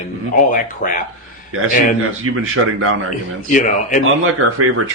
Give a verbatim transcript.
and all that crap. Yeah, I've seen, and, you've been shutting down arguments. You know, and unlike our favorite